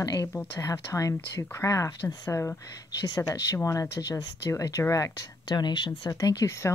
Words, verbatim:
unable to have time to craft, and so she said that she wanted to just do a direct donation. So thank you so